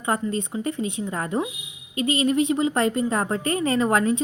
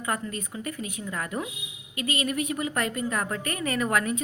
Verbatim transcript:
క్లాత్ని తీసుకుంటే ఫినిషింగ్ రాదు. ఇది ఇన్విజిబుల్ పైపింగ్ కాబట్టి నేను వన్ ఇంచ్